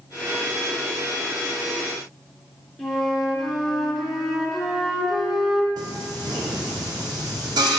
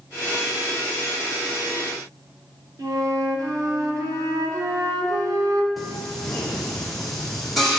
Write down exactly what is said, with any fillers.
(no speech)